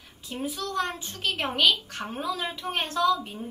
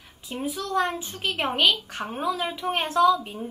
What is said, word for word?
김수환 추기경이 강론을 통해서 민